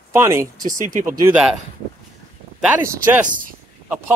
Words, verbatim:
funny to see people do that. That is just a public